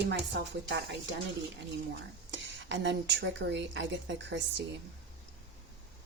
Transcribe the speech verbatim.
myself with that identity anymore. And then trickery, Agatha Christie.